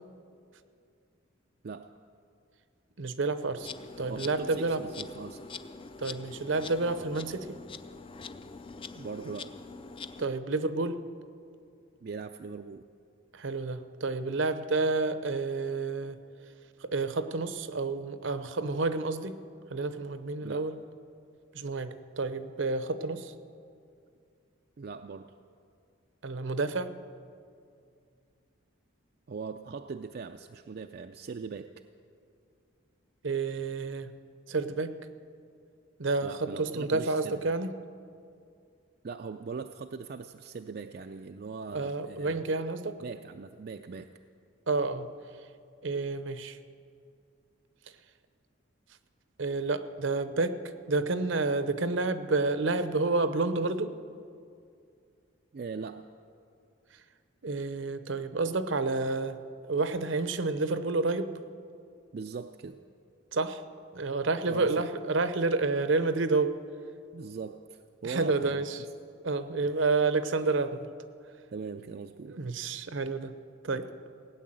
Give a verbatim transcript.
لا. مش بيلعب في ارسنال. طيب هو اللاعب ده شكل بيلعب سيكس في ارسنال. طيب ماشي، اللاعب ده بيلعب في المان سيتي. برضه لا. طيب ليفربول. بيلعب في ليفربول. حلو ده. طيب اللاعب ده آه آه، خط نص او آه، خ- مهاجم قصدي. خلينا في المهاجمين لا. الاول. مش مهاجم. طيب آه، خط نص. لا برضه. المدافع. هو في خط الدفاع بس مش مدافع، مش سيرد باك. آه، سيرد باك. ده لا، ما انا خط قلت وسط لك مدافع مش قصدك سيرد. يعني. لا، هو بقول لك في خط الدفاع بس مش سيرد باك، يعني اللي هو آه، آه، وينج يعني قصدك. باك عامة، باك باك. اه اه. آه، ماشي. آه، لا ده باك. ده كان آه، ده كان لاعب آه، لاعب هو بلوند برضو. آه لا. آه، طيب قصدك على واحد هيمشي من ليفربول قريب. بالظبط كده. صح. آه، رايح ليفر اه رايح صح. رايح لر- آه، ريال مدريد اهو. بالظبط. هو حلو اقرب ده حاجة ماشي. اصلا. اه يبقى الكسندر ارنولد. تمام كده مظبوط. مش حلو ده. طيب